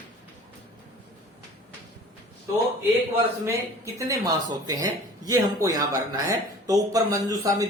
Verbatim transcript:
तो एक वर्ष में कितने मास होते हैं ये हमको यहां भरना है। तो ऊपर मंजूषा में